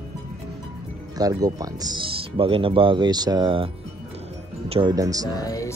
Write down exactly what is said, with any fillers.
cargo pants. Bagay na bagay sa Jordans na.